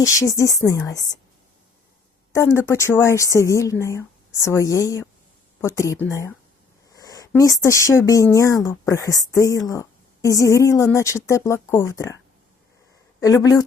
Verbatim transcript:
що здійснилась. Там, де почуваєшся вільною, своєю, потрібною. Місто, що обійняло, прихистило і зігріло, наче тепла ковдра. Люблю